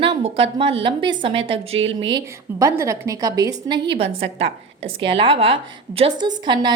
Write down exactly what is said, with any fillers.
ना मुकदमा लंबे समय तक जेल में बंद रखने का बेस नहीं बन सकता। इसके अलावा जस्टिस खन्ना